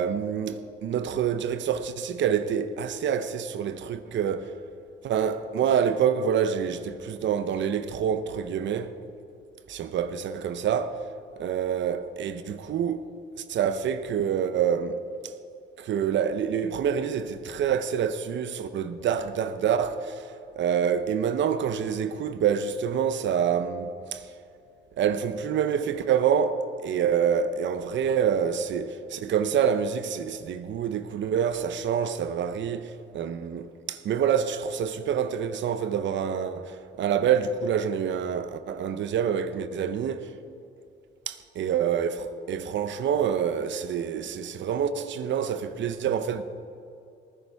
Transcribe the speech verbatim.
Euh, notre direction artistique, elle était assez axée sur les trucs. euh, Enfin, moi à l'époque, voilà, j'ai- j'étais plus dans, dans l'électro, entre guillemets, si on peut appeler ça comme ça. Euh, et du coup, ça a fait que, euh, que la- les, les premières releases étaient très axées là-dessus, sur le dark, dark, dark. Euh, et maintenant, quand je les écoute, bah, justement, ça, elles ne font plus le même effet qu'avant. Et, euh, et en vrai, euh, c'est, c'est comme ça, la musique, c'est c'est des goûts et des couleurs, ça change, ça varie. Euh, mais voilà, je trouve ça super intéressant en fait d'avoir un, un label. Du coup, là, j'en ai eu un, un- un deuxième avec mes amis. Et, euh, et, fr- et franchement, euh, c'est c'est- c'est vraiment stimulant, ça fait plaisir en fait